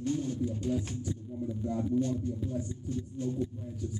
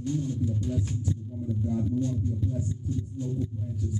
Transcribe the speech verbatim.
We want to be a blessing to the woman of God. We want to be a blessing to this local branch of